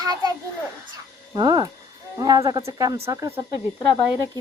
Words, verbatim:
आज दिनुहुन्छ हो यहाँ आजको चाहिँ काम सक्यो सबै भित्र बाहिर